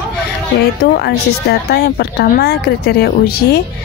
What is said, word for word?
yaitu analisis data. Yang pertama, kriteria uji,